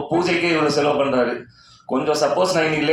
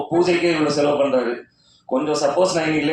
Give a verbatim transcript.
பூஜைக்கே இவ்வளோ செலவு பண்ணுறாரு. கொஞ்சம் சப்போஸ் நான் இன்னைக்கு